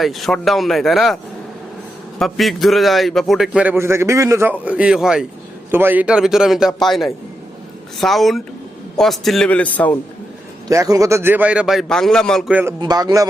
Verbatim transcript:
Shot down নাই, তাই না? বা পিক ধরে যায় বা প্রোটেক্ট মেরে বসে থাকে, বিভিন্ন ইয়ে হয়। তো ভাই এটার ভিতরে আমি তা পাই নাই, সাউন্ড অস্থির লেভেলের সাউন্ড। তো এখন কথা যে ভাইরা ভাই বাংলা মাল করে বাংলা